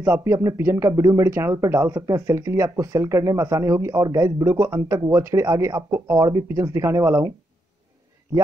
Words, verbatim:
आप भी अपने पिजन का वीडियो मेरे चैनल पर डाल सकते हैं सेल के लिए, आपको सेल करने में आसानी होगी। और गाइस वीडियो को अंत तक वॉच करें, आगे आपको और भी पिजन्स दिखाने वाला हूँ।